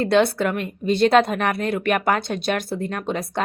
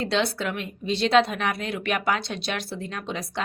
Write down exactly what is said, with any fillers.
દસ ક્રમે વિજેતા થનારને રૂપિયા પાંચ હજાર સુધીના પુરસ્કાર